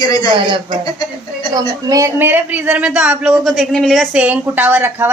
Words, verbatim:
तो मे, मेरे फ्रीजर में तो आप लोगों को देखने मिलेगा सेंग कुटा हुआ रखा हुआ